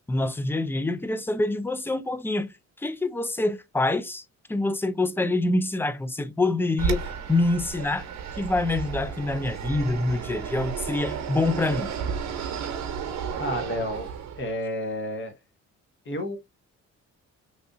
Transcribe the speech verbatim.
no nosso dia a dia. E eu queria saber de você um pouquinho. O que que você faz que você gostaria de me ensinar, que você poderia me ensinar, que vai me ajudar aqui na minha vida, no meu dia a dia, algo que seria bom para mim? Ah, Léo, eh, eu